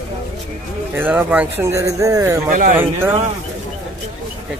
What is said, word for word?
ఏదైనా ఫంక్షన్ జరిగితే మొత్తం అంతా